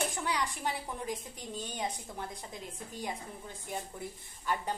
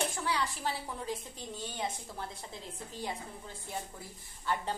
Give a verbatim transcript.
এই সময় আসি মানে কোনো রেসিপি নিয়ে আসি, তোমাদের সাথে রেসিপি আজকে করে শেয়ার করি, আড্ডা